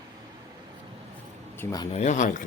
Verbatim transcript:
Gimana ya harga?